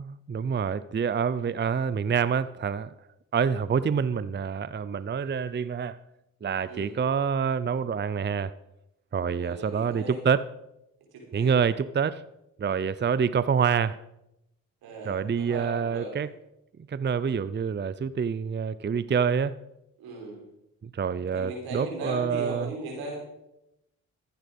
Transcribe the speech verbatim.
Đúng rồi, chỉ ở v ở miền Nam á, thành ở Thành phố Hồ Chí Minh mình, à, à, mình nói ra riêng thôi ha, là chỉ có nấu đồ ăn này ha, rồi, à, sau đó đi chúc Tết, nghỉ ngơi chúc Tết, rồi, à, sau đó đi coi pháo hoa, rồi đi, ơ, các các nơi ví dụ như là Suối Tiên, a, kiểu, đi chơi á. Rồi, ờ, đốt, ơ